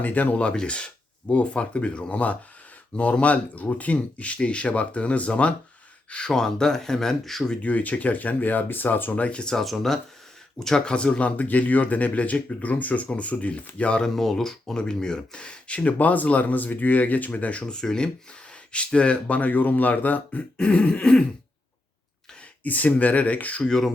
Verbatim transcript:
neden olabilir. Bu farklı bir durum ama normal rutin işleyişe baktığınız zaman şu anda hemen şu videoyu çekerken veya bir saat sonra iki saat sonra uçak hazırlandı geliyor denebilecek bir durum söz konusu değil. Yarın ne olur onu bilmiyorum. Şimdi bazılarınız videoya geçmeden şunu söyleyeyim. İşte bana yorumlarda isim vererek şu yorum